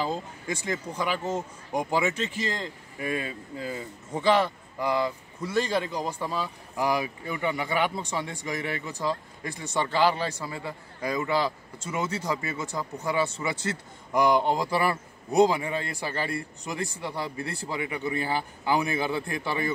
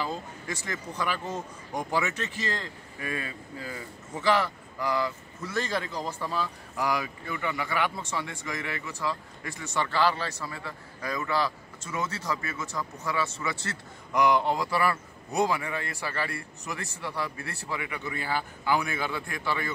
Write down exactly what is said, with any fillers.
हो, यसले पोखराको पर्यटकीय ढोका खुल्दै गरेको अवस्थामा एउटा नकारात्मक सन्देश गइरहेको छ। यसले सरकारलाई समेत एउटा चुनौती थपिएको छ। पोखरा सुरक्षित अवतरण हो भनेर यस अगाडि स्वदेशी तथा विदेशी पर्यटकहरू यहाँ आउने गर्दथे, तर यो